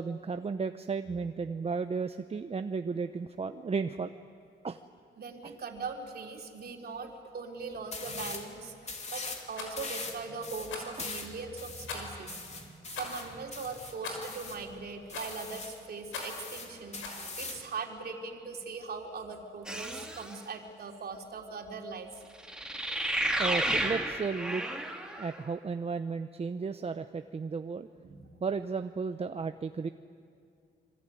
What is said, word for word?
in carbon dioxide, maintaining biodiversity, and regulating fall, rainfall. When we cut down trees, we not only lost the balance but also destroy the homes of millions of species. Some animals are forced to migrate while others face extinction. It's heartbreaking to see how our progress comes at the cost of other lives. Uh, so let's uh, look at how environment changes are affecting the world. For example, the Arctic